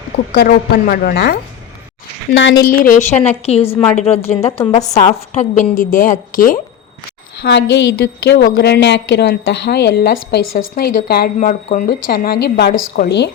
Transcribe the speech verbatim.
Cooker open ಮಾಡೋಣ. ನಾನಿಲ್ಲಿ ration ಅಕ್ಕಿ ಯೂಸ್ ಮಾಡಿರೋದ್ರಿಂದ ತುಂಬ ಸಾಫ್ಟಾಗಿ ಬೆಂದಿದೆ ಅಕ್ಕಿ. ಹಾಗೆ ಇದಕ್ಕೆ ಒಗ್ಗರಣೆ ಹಾಕಿರುವಂತಹ ಎಲ್ಲ ಸ್ಪೈಸಸ್ನ ಇದಕ್ಕೆ ಆ್ಯಡ್ ಮಾಡಿಕೊಂಡು ಚೆನ್ನಾಗಿ ಬಾಡಿಸ್ಕೊಳ್ಳಿ.